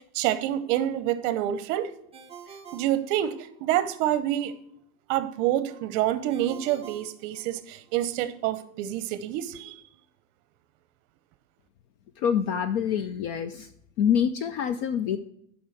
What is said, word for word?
Checking in with an old friend? Do you think that's why we are both drawn to nature based places instead of busy cities? Probably, yes. Nature has a way.